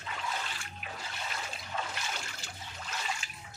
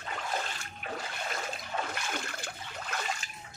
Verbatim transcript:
(no speech)